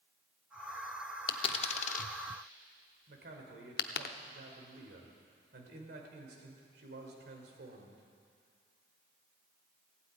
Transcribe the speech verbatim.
Mechanically, it touched down to Leah, and in that instant she was transformed.